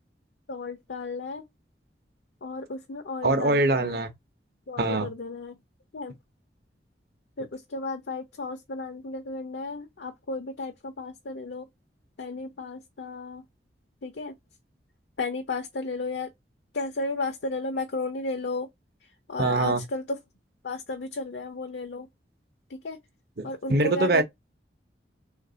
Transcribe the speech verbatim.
Salt डालना है और उसमें ऑयल और डाल ऑयल के डालना है। बॉईल हाँ। कर देना है, ठीक है। फिर उसके बाद वाइट सॉस बनाने के लिए क्या करना है, आप कोई भी टाइप का पास्ता ले लो, पेनी पास्ता, ठीक है। पेनी पास्ता ले लो या कैसा भी पास्ता ले लो, मैक्रोनी ले लो, और हाँ हाँ। आजकल तो पास्ता भी चल रहा है, वो ले लो, ठीक है। और मेरे उनको को तो क्या वै कर,